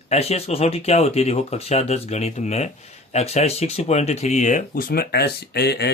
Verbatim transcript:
SS कसौटी क्या होती है? देखो कक्षा दस गणित में एक्सरसाइज सिक्स पॉइंट थ्री है, उसमें एस